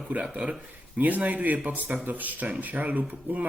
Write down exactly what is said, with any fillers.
prokurator nie znajduje podstaw do wszczęcia lub umarzania